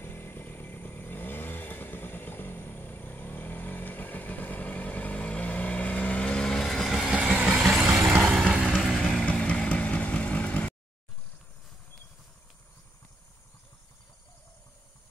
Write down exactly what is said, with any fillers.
(no speech)